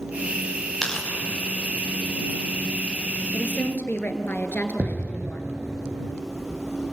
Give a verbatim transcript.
It is soon to be written by a gentleman